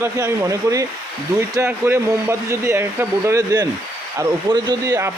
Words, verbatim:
আমি মনে করি দুইটা করে মোমবাতি যদি এক একটা ভোটারে দেন আর উপরে যদি